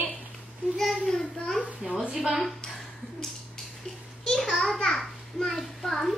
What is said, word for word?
Bum. Ja, wat is je bum? Ik hou dat, mijn bum.